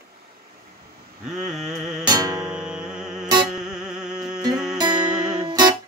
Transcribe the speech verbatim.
Mm-hmm.